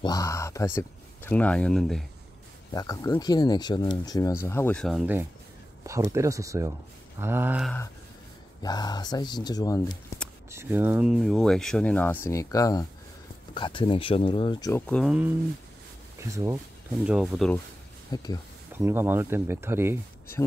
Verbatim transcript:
와, 발색 장난 아니었는데 약간 끊기는 액션을 주면서 하고 있었는데 바로 때렸었어요. 아, 야, 사이즈 진짜 좋았는데 지금 요 액션이 나왔으니까 같은 액션으로 조금 계속 던져 보도록 할게요. 방류가 많을 땐 메탈이